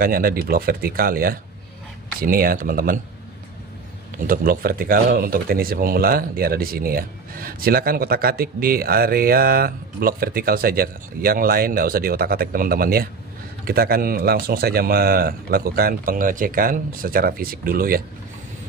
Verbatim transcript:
Kan ada di blok vertikal ya, sini ya teman-teman. Untuk blok vertikal untuk teknisi pemula dia ada di sini ya. Silakan kotak-atik di area blok vertikal saja, yang lain nggak usah diotak-atik teman-teman ya. Kita akan langsung saja melakukan pengecekan secara fisik dulu ya.